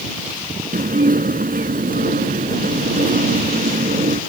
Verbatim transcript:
(no speech)